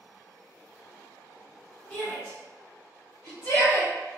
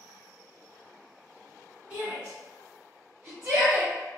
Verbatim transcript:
Damn it! Damn it!